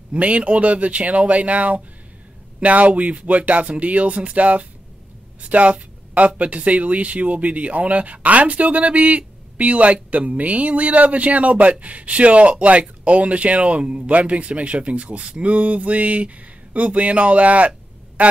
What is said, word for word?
main order of the channel right now. Now we've worked out some deals and stuff. Stuff up, but to say the least, she will be the owner. I'm still going to be, be like the main leader of the channel, but she'll like own the channel and run things to make sure things go smoothly, smoothly and all that.